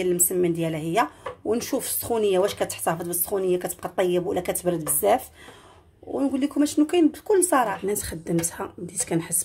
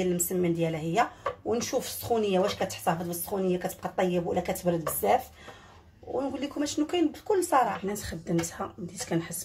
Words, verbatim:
المسمن ديالها هي، ونشوف السخونيه واش كتحتفظ بالسخونيه كتبقى طيب ولا كتبرد بزاف، ونقول لكم شنو كاين بكل صراحه. الناس خدمتها بديت كنحس